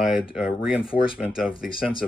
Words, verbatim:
uh, reinforcement of the sense of